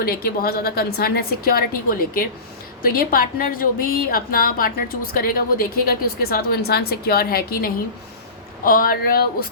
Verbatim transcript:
लेके बहुत ज़्यादा कंसर्न है, सिक्योरिटी को लेके। तो ये पार्टनर जो भी अपना पार्टनर चूज़ करेगा वो देखेगा कि उसके साथ वो इंसान सिक्योर है कि नहीं, और उस